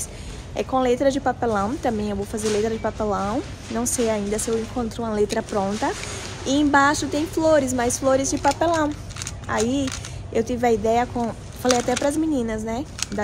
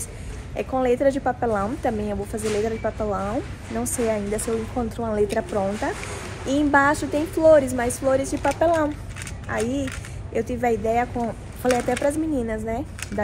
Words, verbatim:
É com letra de papelão, também eu vou fazer letra de papelão. Não sei ainda se eu encontro uma letra pronta. E embaixo tem flores, mais flores de papelão. Aí eu tive a ideia com... Falei até pras meninas, né? Da